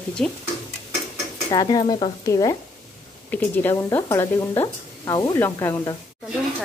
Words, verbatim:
रखी ताधर आम पकेबा टिके जीरा गुंड हलदी गुंड आउ लंका गुंड।